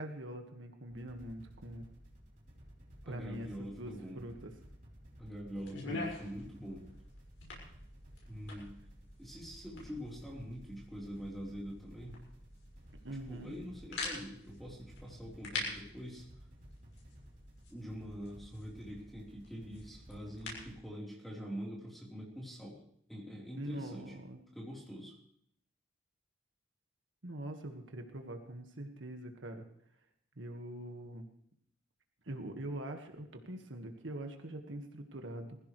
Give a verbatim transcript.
A viola também combina muito com, pra a mim, essas duas frutas. A graviola é muito bom. Hum. E se você gostar muito de coisa mais azeda também, uhum. tipo, aí não seria pra mim. Eu posso te passar o contato depois de uma sorveteria que tem aqui, que eles fazem picolé de cajamanga pra você comer com sal. É, é interessante, Nossa. Fica gostoso. Nossa, eu vou querer provar com certeza, cara. Eu, eu, eu acho, eu tô pensando aqui, eu acho que eu já tenho estruturado